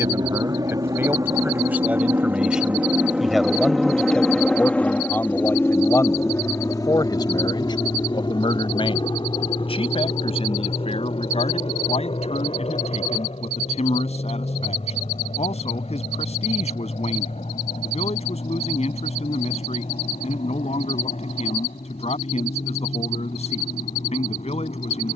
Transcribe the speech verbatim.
given her had failed to produce that information, he had a London detective working on the life in London before his marriage of the murdered man. The chief actors in the affair regarded the quiet turn it had taken with a timorous satisfaction. Also, his prestige was waning. The village was losing interest in the mystery, and it no longer looked to him to drop hints as the holder of the secret. The village was in